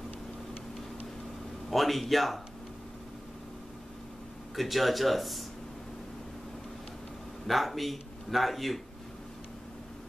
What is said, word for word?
Only Yah could judge us. Not me, not you.